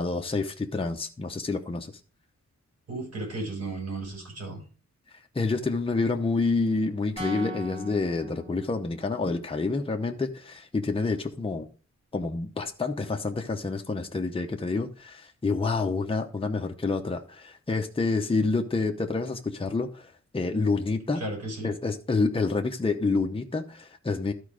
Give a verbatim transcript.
llamado Safety Trance, no sé si lo conoces. Uf, creo que ellos no, no los he escuchado. Ellos tienen una vibra muy, muy increíble. Ella es de, de República Dominicana o del Caribe realmente. Y tiene de hecho como, como bastantes, bastantes canciones con este D J que te digo. Y wow, una, una mejor que la otra. Este, si lo, te, te atreves a escucharlo, eh, Lunita, Claro que es, sí. es el, el remix de Lunita, es mi